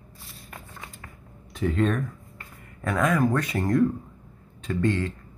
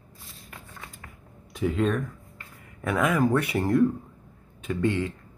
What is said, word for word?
to here, and I am wishing you to be